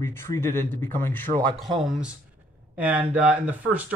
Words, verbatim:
retreated into becoming Sherlock Holmes. And uh, in the first story,